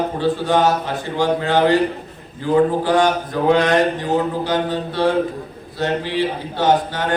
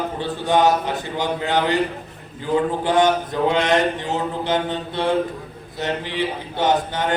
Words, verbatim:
पुढे सुद्धा आशीर्वाद मिळावे। निवडणुका जवळ आहेत, निवडणुकांनंतर मी इथं असणारे